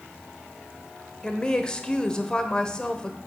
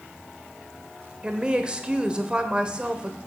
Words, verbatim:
and me excused if I myself